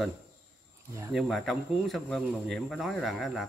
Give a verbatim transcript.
tình. Dạ. Nhưng mà trong cuốn Sông Ngân Màu Nhiệm có nói rằng là